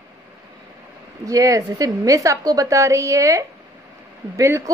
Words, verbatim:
yes, जैसे miss आपको बता रही है, बिल्कुल